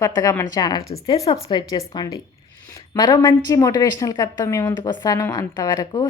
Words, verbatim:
కొత్తగా మన ఛానల్ చూస్తే సబ్స్క్రైబ్ చేసుకోండి. మరో మంచి మోటివేషనల్ కథతో మీ ముందుకు వస్తాను. అంతవరకు